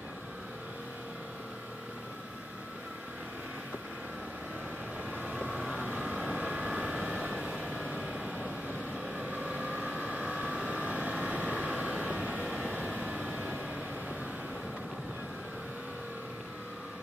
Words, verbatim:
(no speech)